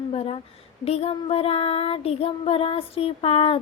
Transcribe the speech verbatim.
Digambara Digambara Digambara Shripad